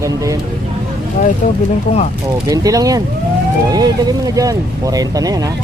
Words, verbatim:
Ganda yan. Ah, ito, bilhin ko nga. Oh, twenty lang yan. Oh, eh, ilagay mo na dyan. forty na yan, ha?